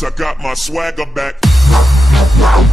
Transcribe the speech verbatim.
I got my swagger back.